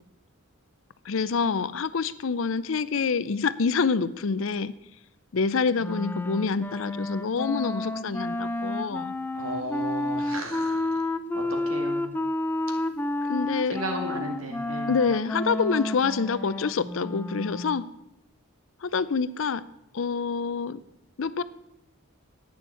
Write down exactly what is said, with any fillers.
그래서 하고 싶은 거는 되게 이상 이상은 높은데 네 살이다 보니까 몸이 안 따라줘서 너무너무 속상해한다고. 어. 어떡해요. 근데 생각은 많은데. 예. 네. 하다 보면 좋아진다고 어쩔 수 없다고 그러셔서 하다 보니까 어 몇 번